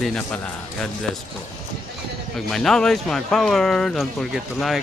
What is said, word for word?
Hindi na pala. God bless po. Pag may knowledge, my power. Don't forget to like.